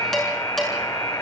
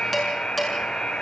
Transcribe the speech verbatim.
(no speech)